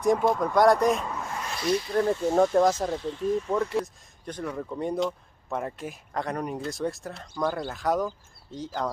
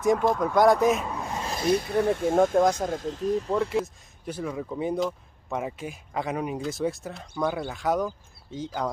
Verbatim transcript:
Tiempo, prepárate y créeme que no te vas a arrepentir, porque yo se los recomiendo para que hagan un ingreso extra más relajado y avanzado.